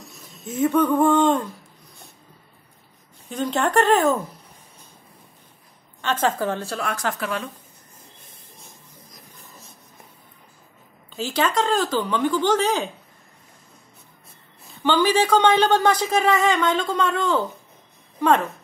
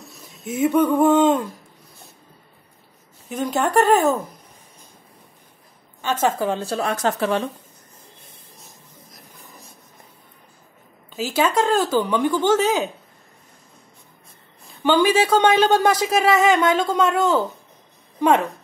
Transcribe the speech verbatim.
हे भगवान, ये तुम क्या कर रहे हो? आँख साफ करवा लो, चलो आँख साफ करवा लो। ये क्या कर रहे हो तुम? मम्मी को बोल दे। मम्मी देखो माइलो बदमाशी कर रहा है, माइलो को मारो मारो।